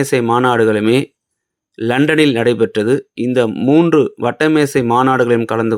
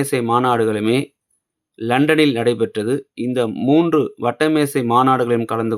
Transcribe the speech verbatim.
வட்டமேசை மாநாடுகளுமே லண்டனில் நடைபெற்றது. இந்த மூன்று வட்டமேசை மாநாடுகளையும் கலந்து